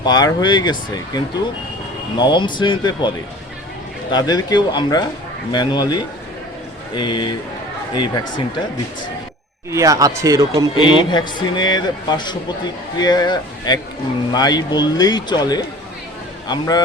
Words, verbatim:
পার হয়ে গেছে কিন্তু নবম শ্রেণীতে পড়ে, তাদেরকেও আমরা ম্যানুয়ালি এই এই ভ্যাকসিনটা দিচ্ছি। ক্রিয়া আছে এরকম এই ভ্যাকসিনের পার্শ্ব প্রতিক্রিয়া এক নাই বললেই চলে। আমরা